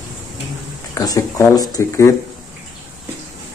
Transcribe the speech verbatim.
Kasih kol sedikit.